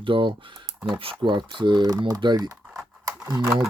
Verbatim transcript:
do na przykład modeli